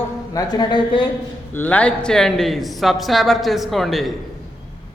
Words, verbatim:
నచ్చినట్టయితే లైక్ చేయండి, సబ్స్క్రైబర్ చేసుకోండి.